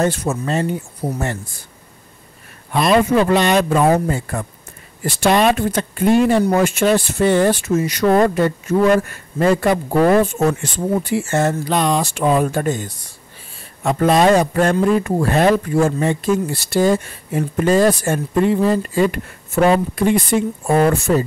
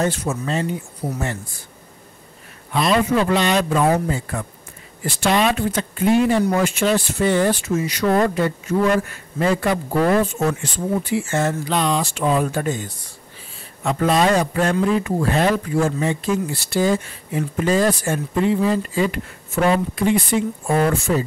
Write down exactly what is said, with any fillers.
for many women. How to apply brown makeup? Start with a clean and moisturized face to ensure that your makeup goes on smoothly and lasts all the days. Apply a primer to help your makeup stay in place and prevent it from creasing or fading.